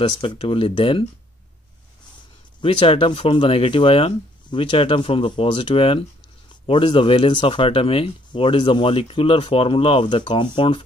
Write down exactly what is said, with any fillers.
respectively, then which atom form the negative ion, which atom form the positive ion, what is the valence of atom A, what is the molecular formula of the compound